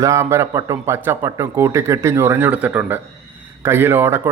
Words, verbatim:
പീതാംബരപ്പട്ടും പച്ചപ്പട്ടും കൂട്ടിക്കെട്ടി ഞുറിഞ്ഞെടുത്തിട്ടുണ്ട്. കയ്യിൽ ഓടക്കൊ